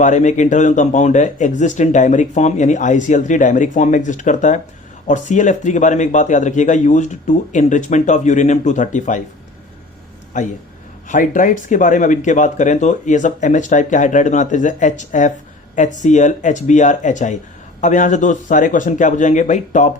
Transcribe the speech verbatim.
बारे में एक इंटरलोन कंपाउंड है, एग्जिस्ट इन डायमेरिक फॉर्म यानी आई C L three dimeric form में एग्जिस्ट करता है। और सी एल एफ थ्री के बारे में एक बात याद रखिएगा, used to enrichment of uranium two thirty five. आइए हाइड्राइड्स के बारे में अब इनके बात करें तो ये सब एम एच टाइप के हाइड्राइड बनाते हैं, जैसे H F, H C L, H B are, H I. अब यहां से दो सारे क्वेश्चन क्या पूछेंगे भाई, टॉप